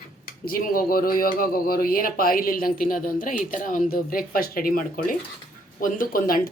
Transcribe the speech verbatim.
ಜಿಮ್ಗೆ ಹೋಗೋರು ಯೋಗಗೆ ಹೋಗೋರು ಏನಪ್ಪ ಆಯಿಲ್ ಇಲ್ದಂಗೆ ತಿನ್ನೋದು ಅಂದರೆ ಈ ಥರ ಒಂದು ಬ್ರೇಕ್ಫಾಸ್ಟ್ ರೆಡಿ ಮಾಡ್ಕೊಳ್ಳಿ. ಒಂದಕ್ಕೊಂದು ಅಂಟು